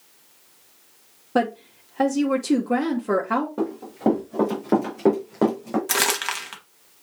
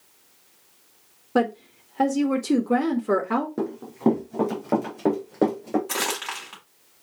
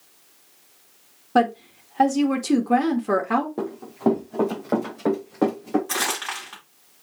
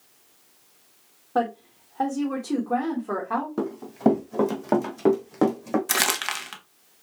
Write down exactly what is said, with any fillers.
But as you were too grand for our...